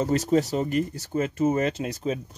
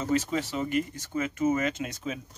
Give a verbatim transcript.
Isikuwe soggy, isikuwe too wet na isikuwe